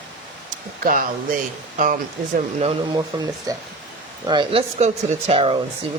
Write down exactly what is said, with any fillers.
Golly. Um, is there no, no more from the deck? All right, let's go to the tarot and see what